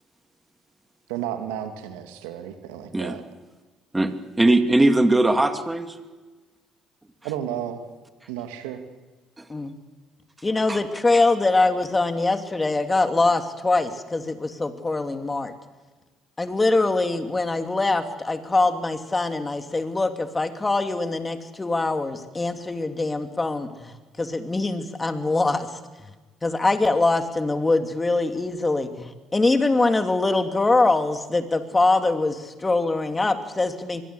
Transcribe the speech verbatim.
They're not mountainous or anything like yeah. that. Yeah. Right. Any any of them go to hot springs? I don't know. I'm not sure. Mm. You know, the trail that I was on yesterday, I got lost twice because it was so poorly marked. I literally, when I left, I called my son and I say, look, if I call you in the next two hours, answer your damn phone because it means I'm lost. Because I get lost in the woods really easily. And even one of the little girls that the father was strollering up says to me,